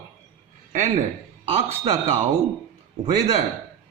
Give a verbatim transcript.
and ask the cow whether